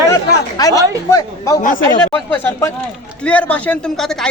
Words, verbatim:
sarpanch clear भाषेन तुमका आता काय